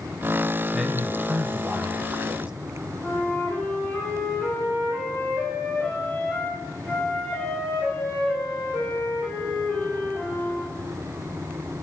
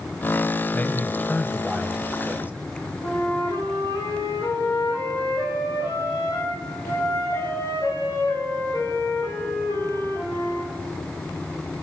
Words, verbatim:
Maybe return to violence, but